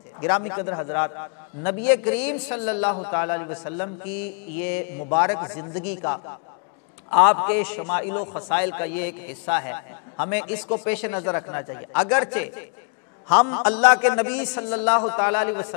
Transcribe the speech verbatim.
गिरामी कदर हजरात, नबी करीम सल्लल्लाहु ताला अलैहि वसल्लम की ये मुबारक ज़िंदगी का, आपके शमाइल व खसाइल का ये एक हिस्सा है, हमें इसको पेश नज़र रखना चाहिए। अगरचे हम अल्लाह के नबी सल्लल्लाहु ताला अलैहि वसल्लम